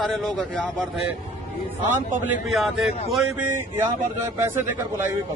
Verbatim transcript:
सारे लोग यहाँ पर थे, आम पब्लिक भी यहाँ थे, कोई भी यहाँ पर जो है पैसे देकर बुलाई हुई